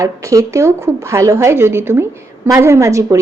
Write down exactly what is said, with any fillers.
আর খেতেও খুব ভালো হয় যদি তুমি মাঝামাঝি